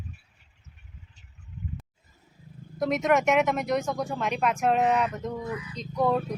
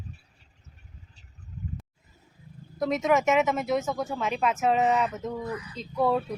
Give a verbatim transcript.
તો મિત્રો અત્યારે તમે જોઈ શકો છો મારી પાછળ આ બધું ઇકો